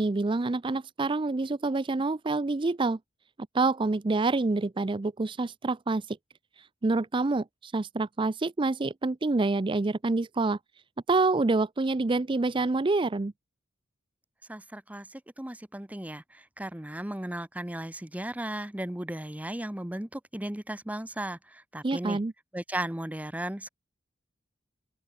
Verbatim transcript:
bilang anak-anak sekarang lebih suka baca novel digital atau komik daring daripada buku sastra klasik. Menurut kamu, sastra klasik masih penting nggak ya diajarkan di sekolah? Atau udah waktunya diganti bacaan modern? Sastra klasik itu masih penting ya, karena mengenalkan nilai sejarah dan budaya yang membentuk identitas bangsa. Tapi Iya nih, kan? bacaan modern